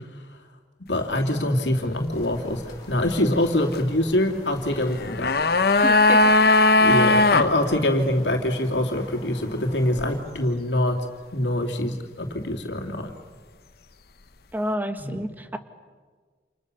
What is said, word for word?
But I just don't see from Uncle Waffles. Now, if she's also a producer, I'll take everything back. Yeah, I'll, I'll take everything back if she's also a producer. But the thing is, I do not know if she's a producer or not. Oh, I see.